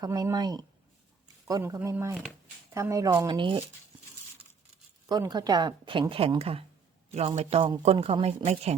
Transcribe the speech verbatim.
เขาไม่ไหม้ก้นเขาไม่ไหม้ถ้าไม่ลองอันนี้ก้นเขาจะแข็งแข็งค่ะลองใบตองก้นเขาไม่ไม่แข็ง